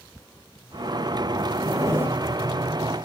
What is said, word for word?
(no speech)